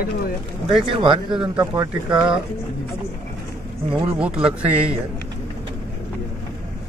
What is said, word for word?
देखिए, भारतीय जनता पार्टी का मूलभूत लक्ष्य यही है